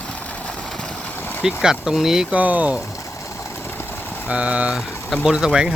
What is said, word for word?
พิกัดตรงนี้ก็ตำบลแสวง